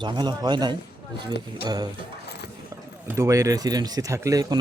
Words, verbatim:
ঝামেলা হয় নাই। দুবাইয়ের রেসিডেন্সি থাকলে কোনো